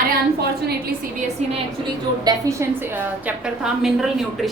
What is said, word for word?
अरे unfortunately CBSE ने actually जो डेफिशिएंसी चैप्टर था मिनरल न्यूट्रिशन